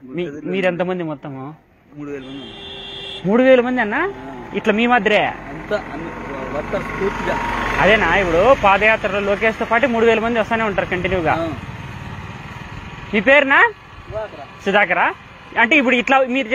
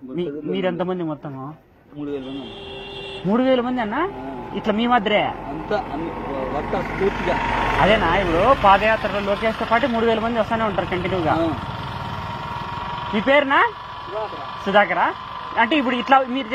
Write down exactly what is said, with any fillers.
మీరు ఎంతమంది మొత్తం? మూడు వేల మంది. మూడు వేల మంది అన్న ఇట్లా మీ మధ్యరే అదేనా? ఇప్పుడు పాదయాత్ర లోకేష్ తో పాటు మూడు వేల మంది వస్తానే ఉంటారు కంటిన్యూగా. మీ పేరునా? సుధాకరా? అంటే ఇప్పుడు ఇట్లా మీరు